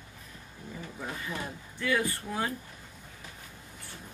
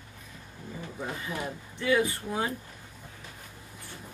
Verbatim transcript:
And then we're going to have this one.